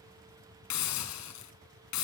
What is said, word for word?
(no speech)